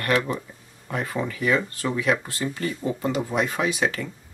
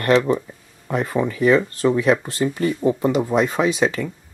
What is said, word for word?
I have an iPhone here, so we have to simply open the Wi-Fi setting